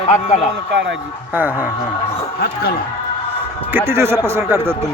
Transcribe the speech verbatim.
हातकाला काढायची. हां हां हां हातकाला किती दिवसापासून काढतात तुम्ही?